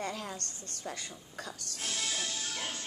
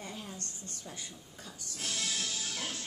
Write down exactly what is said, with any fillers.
that has the special cuss.